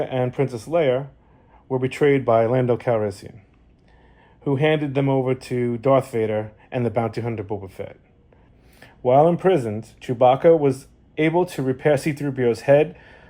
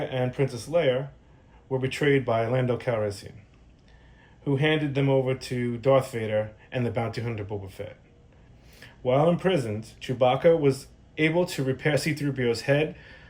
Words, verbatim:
and Princess Leia were betrayed by Lando Calrissian, who handed them over to Darth Vader and the bounty hunter Boba Fett. While imprisoned, Chewbacca was able to repair C three P O's head